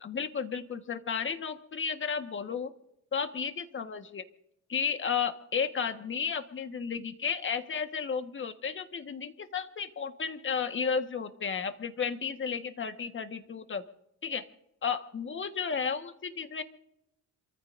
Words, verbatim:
बिल्कुल बिल्कुल, सरकारी नौकरी अगर आप बोलो तो आप ये चीज समझिए कि अ, एक आदमी अपनी जिंदगी के ऐसे ऐसे लोग भी होते हैं जो अपनी जिंदगी के सबसे इम्पोर्टेंट ईयर्स जो होते हैं अपने ट्वेंटी से लेके थर्टी थर्टी टू तक, ठीक है, अ, वो जो है वो उसी चीज में